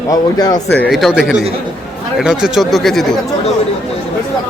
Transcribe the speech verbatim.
ওইটা আছে, এটাও দেখে নিই। এটা হচ্ছে চোদ্দ কেজি দুধ।